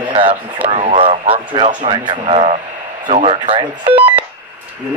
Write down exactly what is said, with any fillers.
pass through uh, Brookfield so we can uh, build our train.